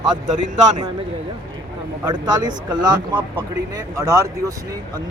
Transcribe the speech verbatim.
આ દરિંદાને અડતાલીસ કલાકમાં પકડીને અઢાર દિવસની અંદર